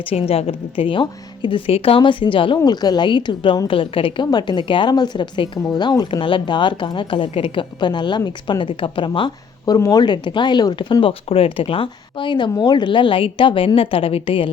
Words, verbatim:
Change ஆகிறது தெரியும். இது சேர்க்காமல் செஞ்சாலும் உங்களுக்கு லைட் ப்ரௌன் கலர் கிடைக்கும். பட் இந்த கேரமல் சிரப் சேர்க்கும் போது தான் உங்களுக்கு நல்லா டார்க்கான கலர் கிடைக்கும். இப்போ நல்லா மிக்ஸ் பண்ணதுக்கப்புறமா ஒரு மோல்டு எடுத்துக்கலாம், இல்லை ஒரு டிஃபன் பாக்ஸ் கூட எடுத்துக்கலாம். இப்போ இந்த மோல்டில் லைட்டாக வெண்ணெய் தடவிட்டு